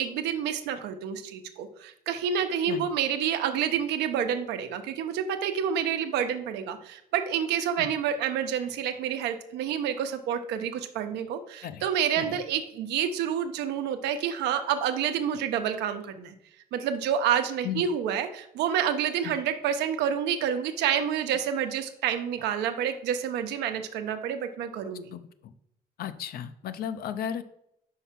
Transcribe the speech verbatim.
एक भी दिन मिस ना कर दूँ उस चीज़ को। कहीं न कहीं वो राइट। मेरे लिए अगले दिन के लिए बर्डन पड़ेगा, क्योंकि मुझे पता है कि वो मेरे लिए बर्डन पड़ेगा। But in case of any इमर emergency, like मेरी हेल्थ नहीं मेरे को सपोर्ट कर रही कुछ पढ़ने को, तो करेक्ट, मेरे अंदर करेक्ट। एक ये ज़रूर जुनून होता है कि हाँ, अब अगले दिन मुझे डबल काम करना है। मतलब जो आज नहीं हुँ, हुआ है, वो मैं अगले दिन हुँ, हंड्रेड परसेंट करूँगी, करूँगी, चाहे मुझे जैसे मर्ज़ी उस टाइम निकालना पड़े, जैसे मर्ज़ी मैनेज करना पड़े, बट मैं करूँगी। True, true. अच्छा, मतलब अगर